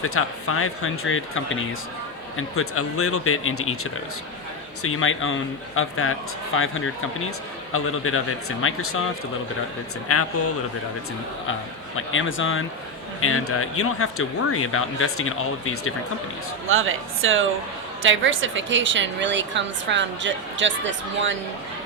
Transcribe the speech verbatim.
the top five hundred companies and puts a little bit into each of those. So you might own, of that five hundred companies, a little bit of it's in Microsoft, a little bit of it's in Apple, a little bit of it's in uh, like Amazon, and uh, you don't have to worry about investing in all of these different companies. Love it. So diversification really comes from ju- just this one